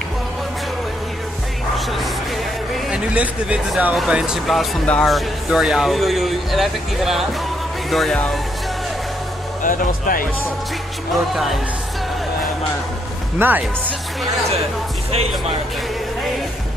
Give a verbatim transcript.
En nu ligt de witte daar opeens in plaats van daar, door jou. Oei, oei, oei. En dat heb ik niet gedaan. Door jou. Uh, dat was Thijs. Door Thijs. Uh, Maarten. Nice. Maarten. Die gele Maarten.